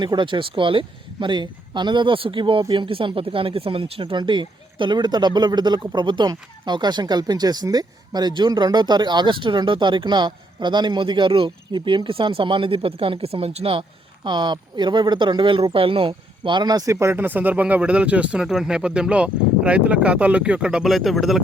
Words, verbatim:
కూడా చేసుకోవాలి. మరి అన్నదాత సుఖీభవ పీఎం కిసాన్ పథకానికి సంబంధించినటువంటి తొలి విడత డబ్బుల విడుదలకు ప్రభుత్వం అవకాశం కల్పించేసింది. మరి జూన్ రెండవ తారీఖు ఆగస్టు రెండవ తారీఖున ప్రధాని మోదీ గారు ఈ పీఎం కిసాన్ సమ్మాన్ నిధి పథకానికి సంబంధించిన ఇరవై విడత రెండు వేల రూపాయలను వారణాసి పర్యటన సందర్భంగా విడుదల చేస్తున్నటువంటి నేపథ్యంలో రైతుల ఖాతాల్లోకి ఒక డబ్బులు అయితే విడుదల